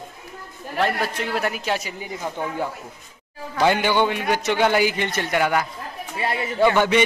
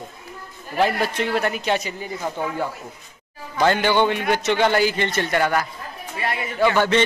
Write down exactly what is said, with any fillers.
भाई इन बच्चों की पता नहीं क्या चल रही है, दिखाता हूँ अभी आपको। भाई देखो इन बच्चों का अलग ही खेल चलता रहा था।